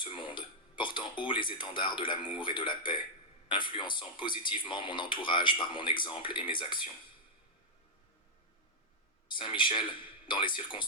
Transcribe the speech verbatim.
ce monde, portant haut les étendards de l'amour et de la paix, influençant positivement mon entourage par mon exemple et mes actions. Saint Michel, dans les circonstances